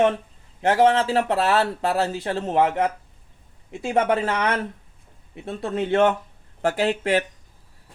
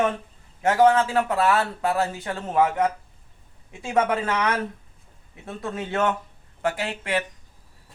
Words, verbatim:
Gagawa natin ng paraan para hindi siya lumuwag at ito ibabarinaan. Itong tornilyo, pagkahigpit,